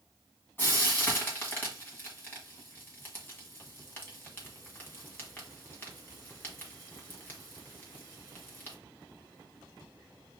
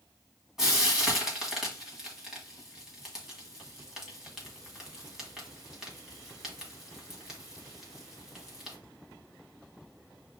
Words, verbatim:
(no speech)